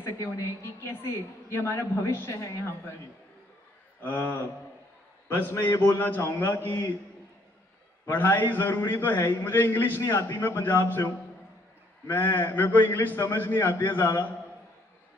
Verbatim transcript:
सके उन्हें कि कैसे ये हमारा भविष्य है यहाँ पर? आ, बस मैं ये बोलना चाहूंगा कि पढ़ाई जरूरी तो है ही। मुझे इंग्लिश नहीं आती, मैं पंजाब से हूँ, मैं मेरे को इंग्लिश समझ नहीं आती है ज्यादा,